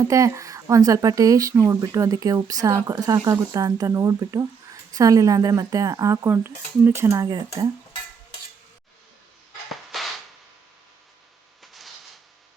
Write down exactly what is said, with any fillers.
ಮತ್ತು ಒಂದು ಸ್ವಲ್ಪ ಟೇಸ್ಟ್ ನೋಡಿಬಿಟ್ಟು ಅದಕ್ಕೆ ಉಪ್ಪು ಸಾಕು ಸಾಕಾಗುತ್ತಾ ಅಂತ ನೋಡಿಬಿಟ್ಟು ಸಾಲಿಲ್ಲ ಅಂದರೆ ಮತ್ತೆ ಹಾಕ್ಕೊಂಡ್ರೆ ಇನ್ನೂ ಚೆನ್ನಾಗಿರುತ್ತೆ.